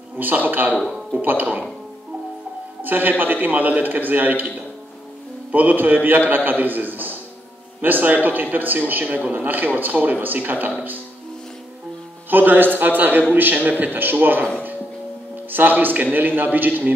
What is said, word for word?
უსახლკაროა, უპატრონო. ცეხ ჰეპატიტი მალალეთქებზე აიკიდა. ბოლო თვეებია კრაკადილზე ზის. მე საერთოდ ინფექციურში მეგონა ნახევარ ცხოვრებას იქ ატარებს. ხოდა ეს წაწაღებული შემეფეთა შუაღამით. სახლისკენ ნელი ნაბიჯით